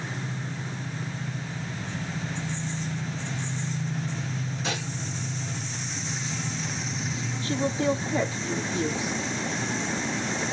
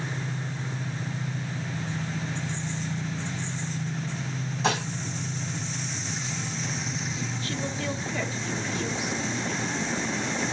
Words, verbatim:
She will feel hurt if you refuse.